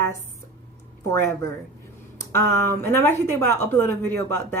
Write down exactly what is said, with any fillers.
last forever. Um, and I'm actually thinking about uploading a video about that